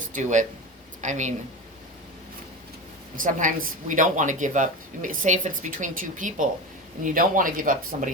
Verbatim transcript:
do it. I mean, sometimes we don't want to give up. Say if it's between two people and you don't want to give up somebody